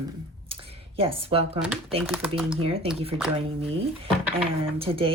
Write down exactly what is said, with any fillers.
Yes, welcome. Thank you for being here. Thank you for joining me. And today